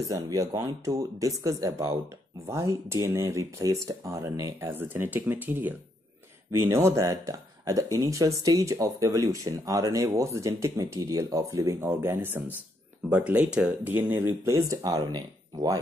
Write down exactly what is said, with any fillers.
We are going to discuss about why D N A replaced R N A as a genetic material. We know that at the initial stage of evolution, R N A was the genetic material of living organisms. But later, D N A replaced R N A. Why?